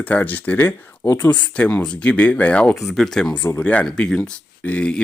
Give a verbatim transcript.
tercihleri otuz Temmuz gibi veya otuz bir Temmuz olur. Yani bir gün e,